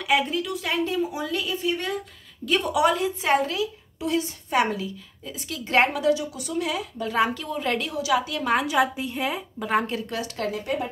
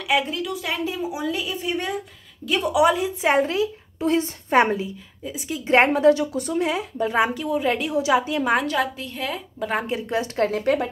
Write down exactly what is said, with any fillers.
agree to send him only if he will give all his salary to his family. इसकी grand mother जो कुसुम है बलराम की, वो ready हो जाती है, मान जाती है बलराम के रिक्वेस्ट करने पे, बट